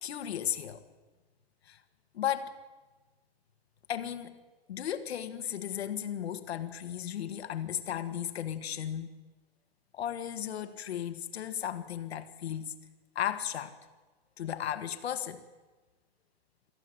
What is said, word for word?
curious here. But, I mean, do you think citizens in most countries really understand these connections? Or is a trade still something that feels abstract to the average person?